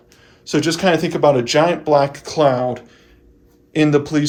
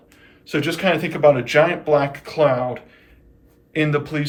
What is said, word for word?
So just kind of think about a giant black cloud in the police